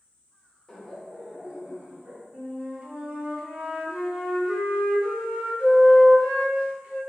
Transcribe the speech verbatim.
(no speech)